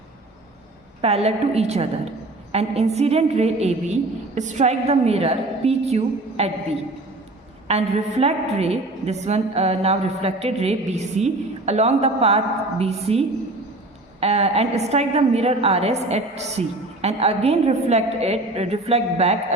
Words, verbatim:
parallel to each other. An incident ray A B strike the mirror P Q at B, and reflect ray, this one uh, now reflected ray B C along the path B C uh, and strike the mirror R S at C, and again reflect it uh, reflect back